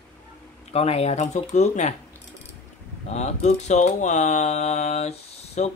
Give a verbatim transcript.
Con này thông số cước nè. Đó, cước số uh, số